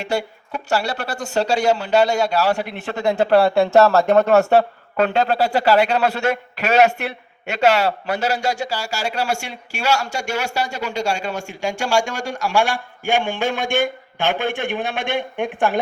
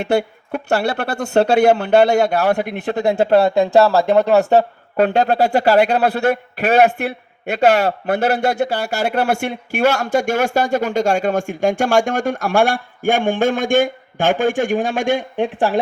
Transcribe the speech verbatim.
खूप चांगल्या प्रकारचं सहकार्य या मंडळाला या गावासाठी निश्चित त्यांच्या त्यांच्या माध्यमातून असतं. कोणत्या प्रकारचा कार्यक्रम असू दे, खेळ असतील, एक मनोरंजनाचे कार्यक्रम असतील किंवा आमच्या देवस्थानाचे कोणते कार्यक्रम असतील, त्यांच्या माध्यमातून आम्हाला या मुंबईमध्ये धावपळीच्या जीवनामध्ये एक चांगला